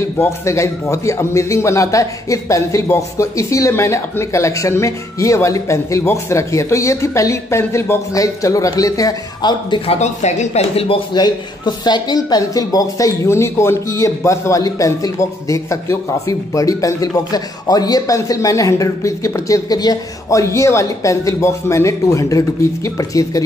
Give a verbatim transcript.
Box से guys बहुत ही amazing बनाता है इस पेंसिल बॉक्स को, इसीलिए मैंने अपने कलेक्शन में ये वाली पेंसिल बॉक्स रखी है। तो ये थी पहली पेंसिल बॉक्स गाइस, चलो रख लेते हैं। अब दिखाता हूँ सेकंड पेंसिल बॉक्स गाइस। तो सेकंड पेंसिल बॉक्स है यूनिकॉर्न की ये बस वाली पेंसिल बॉक्स, देख सकते हो काफ़ी बड़ी पेंसिल बॉक्स है। और ये पेंसिल मैंने हंड्रेड रुपीज़ की परचेज करी है और ये वाली पेंसिल बॉक्स मैंने टू हंड्रेड रुपीज़ की परचेज करी।